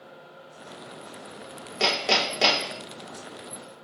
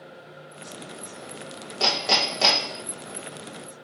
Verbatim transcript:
(no speech)